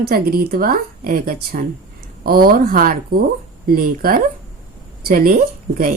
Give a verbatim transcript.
च गृहीत्वा अगच्छन् और हार को लेकर चले गए।